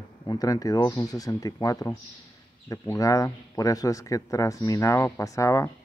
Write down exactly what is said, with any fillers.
un treinta y dos, un sesenta y cuatro de pulgada. Por eso es que tras mi nava pasaba